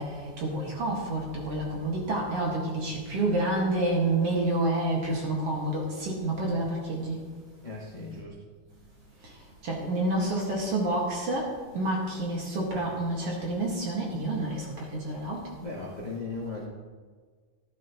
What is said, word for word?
tu vuoi il comfort, vuoi la comodità, è ovvio che dici più grande meglio è, più sono comodo, sì, ma poi dove la parcheggi? Eh sì, giusto. Cioè nel nostro stesso box, macchine sopra una certa dimensione, io non riesco a parcheggiare l'auto. Beh, ma prendine una